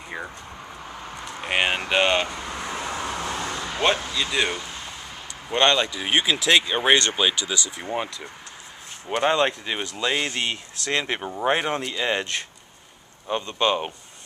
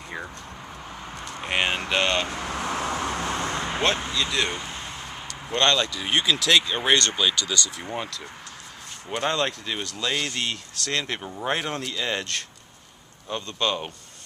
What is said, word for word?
here. And uh, what you do, what I like to do, you can take a razor blade to this if you want to. What I like to do is lay the sandpaper right on the edge of the bow,